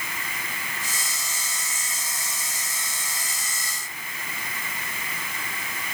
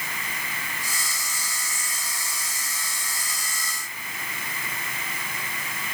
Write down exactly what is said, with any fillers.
(no speech)